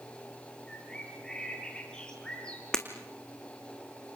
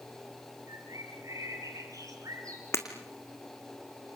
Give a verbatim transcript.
(no speech)